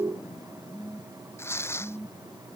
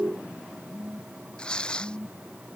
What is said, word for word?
(no speech)